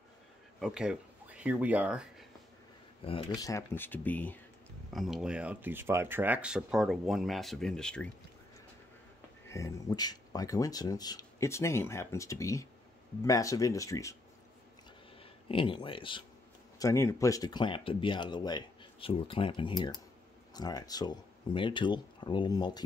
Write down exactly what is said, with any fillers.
Okay, here we are. Uh, this happens to be on the layout. These five tracks are part of one massive industry, and which, by coincidence, its name happens to be Massive Industries. Anyways, so I need a place to clamp to be out of the way, so we're clamping here. Alright, so we made a tool, our little multi